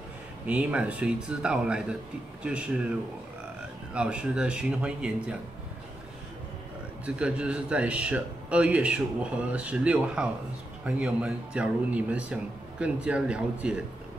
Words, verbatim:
弥漫随之到来的，就是呃老师的巡回演讲。呃，这个就是在十二月十五和十六号，朋友们，假如你们想更加了解